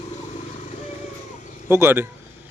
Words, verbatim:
Ô, God.